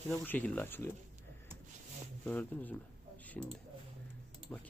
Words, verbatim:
Yine bu şekilde açılıyor. Gördünüz mü? Şimdi makine